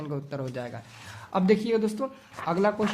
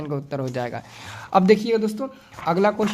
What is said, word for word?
का उत्तर हो जाएगा। अब देखिएगा दोस्तों अगला क्वेश्चन